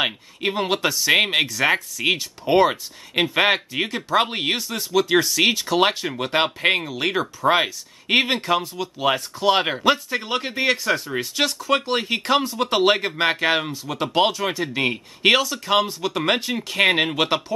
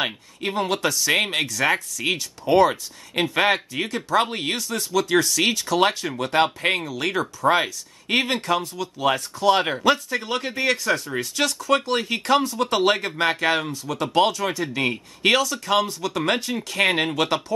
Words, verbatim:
even with the same exact Siege ports. In fact, you could probably use this with your Siege collection without paying a leader price. He even comes with less clutter. Let's take a look at the accessories. Just quickly, he comes with the leg of MacAdams with a ball-jointed knee. He also comes with the mentioned cannon with a port